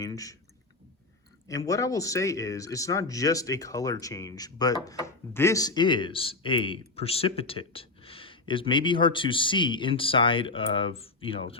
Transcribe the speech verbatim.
And what I will say is, it's not just a color change, but this is a precipitate. It may be hard to see inside of, you know,